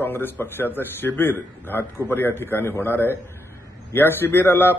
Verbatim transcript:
काँग्रेस पक्षाचं शिबिर घाटकोपर या ठिकाणी होणार आहे। या शिबिराला